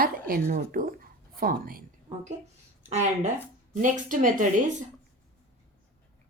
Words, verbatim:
N O two forming. Okay, and uh, next method is